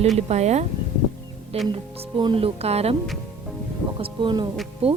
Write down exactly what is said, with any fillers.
వెల్లుల్లిపాయ, రెండు స్పూన్లు కారం, ఒక స్పూను ఉప్పు,